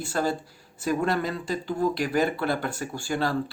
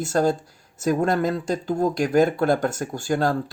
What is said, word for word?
Elizabeth seguramente tuvo que ver con la persecución a Antonio.